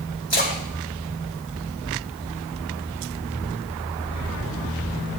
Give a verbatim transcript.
(no speech)